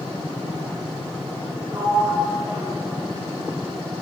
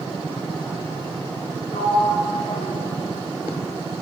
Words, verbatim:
(no speech)